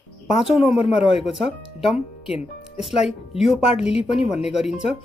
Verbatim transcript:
पाँचौं नम्बरमा रहेको छ डम्पकिन। यसलाई लियोपार्ड लिली पनि भन्ने गरिन्छ।